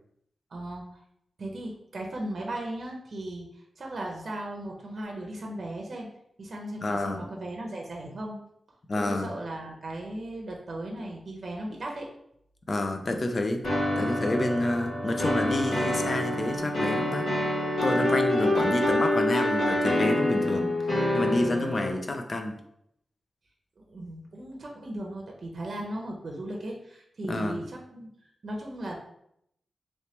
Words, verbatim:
Ờ, thế thì cái phần máy bay nhá thì chắc là giao một trong hai đứa đi săn vé xem, đi săn xem xem xem nó À, có vé nào rẻ rẻ không. Tôi cứ à, sợ là cái đợt tới này đi vé nó bị đắt ấy. à, tại tôi thấy tại tôi thấy bên ờ, nói chung là đi xa như thế chắc vé nó đắt. Tôi loanh quanh được bọn đi từ Bắc vào Nam là thấy vé nó bình thường, nhưng mà đi ra nước ngoài thì chắc là căng. Ừm, cũng chắc cũng bình thường thôi tại vì Thái Lan nó mở cửa du lịch ấy thì À, chắc nói chung là